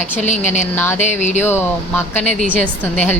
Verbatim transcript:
actually ఇంకా నేను నాదే వీడియో మా అక్కనే తీసేస్తుంది హెల్ప్